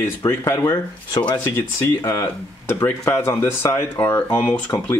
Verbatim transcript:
is brake pad wear. So as you can see, uh, the brake pads on this side are almost completely